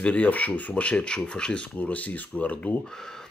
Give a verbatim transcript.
зверевшую, сумасшедшую фашистскую российскую орду,